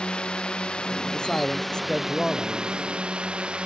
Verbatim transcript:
The silence spread to all of us.